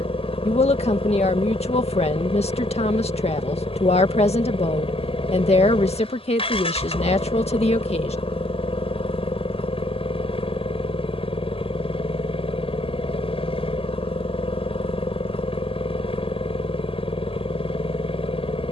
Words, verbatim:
You will accompany our mutual friend, Mister Thomas Traddles, to our present abode, and there reciprocate the wishes natural to the occasion.